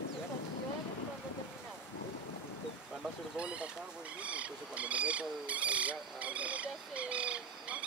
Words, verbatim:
Además, si no puedo le pasaba por el mismo, entonces cuando me meto al gas...